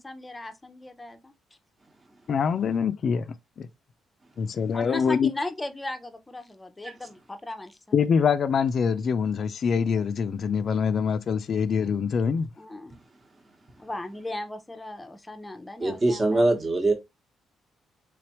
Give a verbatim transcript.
हमले राशन दिया था आउँदैनन् के एकदम खतरा मान्छे केपी भएको मान्छेहरु चाहिँ हुन्छ सीआईडीहरु चाहिँ हुन्छ नेपालमा एकदम आजकल सीआईडीहरु हुन्छ हैन अब हामीले यहाँ बसेर ओसार्ने भन्दा नि यति सँग झोले